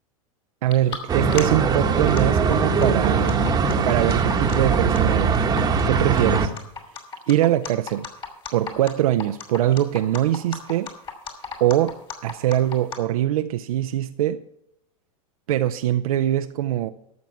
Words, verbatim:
A ver, esto es un poco más como para, para un tipo de personalidad. ¿Qué prefieres? ¿Ir a la cárcel por cuatro años por algo que no hiciste o hacer algo horrible que sí hiciste, pero siempre vives como